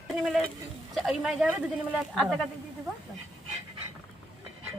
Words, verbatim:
মিলে এই মাই যাবে, দুজনে মিলে আধা কাটি দিয়ে দেবো।